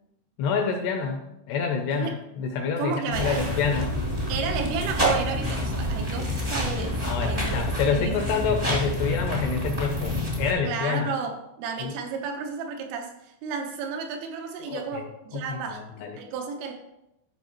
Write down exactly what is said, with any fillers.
No, es lesbiana. Era lesbiana. Mis amigos me ¿Cómo? Ya dijeron va, que ya era va. lesbiana. ¿Era lesbiana o era bisexual? Hay dos paredes. Ahora, ya, te lo estoy contando como si estuviéramos en ese tiempo. Era lesbiana. Claro, dame chance para procesar porque estás lanzándome toda esta información y yo Ok, como, ok, ya va. dale. Hay cosas que